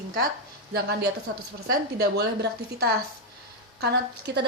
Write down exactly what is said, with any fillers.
tingkat, sedangkan di atas seratus persen tidak boleh beraktivitas. Karena kita